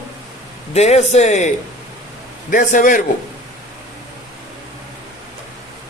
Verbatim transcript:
de ese, de ese verbo.